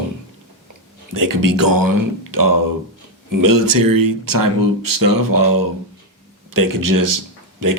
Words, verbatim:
they could be gone, uh, military type of stuff. Uh, they could just, they